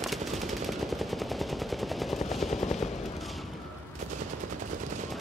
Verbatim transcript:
(no speech)